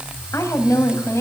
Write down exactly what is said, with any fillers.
I had no inclination